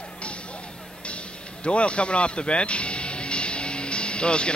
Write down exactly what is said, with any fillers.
Doyle coming off the bench. Doyle's going